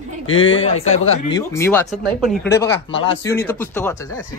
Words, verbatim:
हे ऐकाय बघा मी मी वाचत नाही पण इकडे बघा मला असं येऊन इथं पुस्तक वाचायचं आहे.